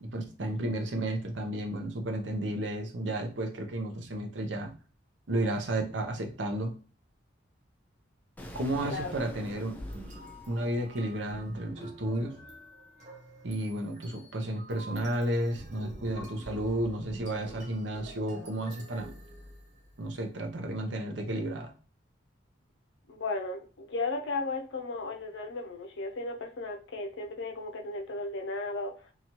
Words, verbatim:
Y pues está en primer semestre también, bueno, súper entendible eso. Ya después creo que en otro semestre ya lo irás a- a- aceptando. ¿Cómo haces Claro. para tener una vida equilibrada entre los estudios y, bueno, tus ocupaciones personales, no descuidar tu salud, no sé si vayas al gimnasio, cómo haces para, no sé, tratar de mantenerte equilibrada? Bueno, yo lo que hago es como ordenarme mucho. Yo soy una persona que siempre tiene como que tener todo ordenado.